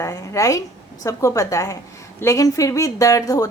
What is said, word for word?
है, राइट, सबको पता है, लेकिन फिर भी दर्द होता